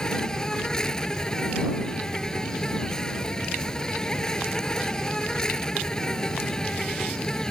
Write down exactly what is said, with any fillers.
(no speech)